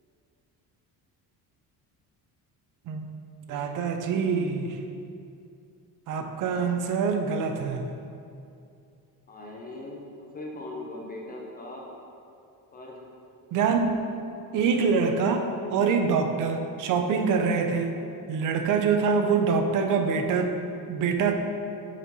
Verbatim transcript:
दादाजी, आपका आंसर गलत है। हाय, तो फिर कौन हुआ बेटा था? पर ध्यान। एक लड़का और एक डॉक्टर शॉपिंग कर रहे थे। लड़का जो था वो डॉक्टर का बेटा बेटा